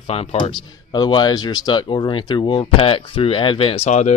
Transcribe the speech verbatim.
find parts. Otherwise, you're stuck ordering through Worldpac, through Advance Auto.